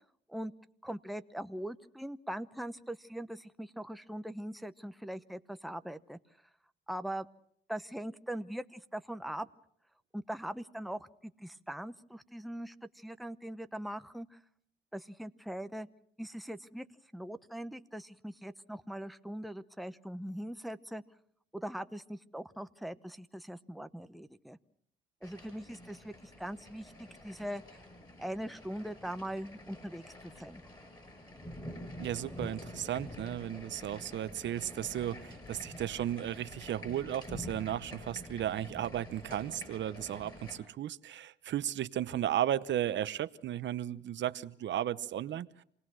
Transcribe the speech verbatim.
und komplett erholt bin, dann kann es passieren, dass ich mich noch eine Stunde hinsetze und vielleicht etwas arbeite. Aber das hängt dann wirklich davon ab und da habe ich dann auch die Distanz durch diesen Spaziergang, den wir da machen, dass ich entscheide, ist es jetzt wirklich notwendig, dass ich mich jetzt noch mal eine Stunde oder zwei Stunden hinsetze oder hat es nicht doch noch Zeit, dass ich das erst morgen erledige? Also für mich ist es wirklich ganz wichtig, diese eine Stunde da mal unterwegs zu sein. Ja, super interessant, ne, wenn du es auch so erzählst, dass du dass dich das schon, äh, richtig erholt auch, dass du danach schon fast wieder eigentlich arbeiten kannst oder das auch ab und zu tust. Fühlst du dich dann von der Arbeit, äh, erschöpft, ne? Ich meine, du du sagst, du arbeitest online.